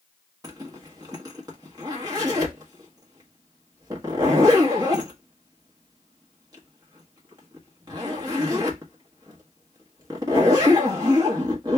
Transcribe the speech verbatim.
(no speech)